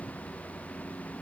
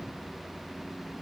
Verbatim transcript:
(no speech)